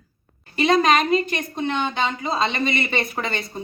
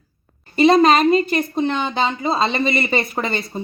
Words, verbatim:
ఇలా మ్యారినేట్ చేసుకున్న దాంట్లో అల్లం వెల్లుల్లి పేస్ట్ కూడా వేసుకుందాం.